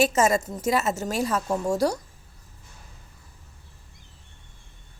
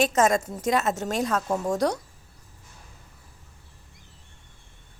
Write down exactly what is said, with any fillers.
ಖಾರ ತಿಂತೀರಾ ಅದ್ರ ಮೇಲೆ ಹಾಕೊಬೋದು.